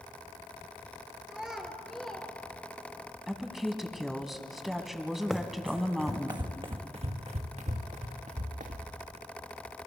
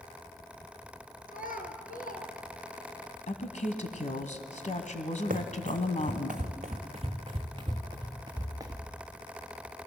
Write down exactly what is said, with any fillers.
At the Caterkill's statue was erected on the mountain.